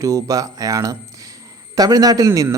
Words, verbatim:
രൂപയാണ്. തമിഴ്നാട്ടിൽ നിന്നും